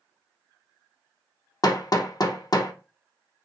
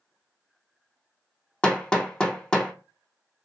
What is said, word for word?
(no speech)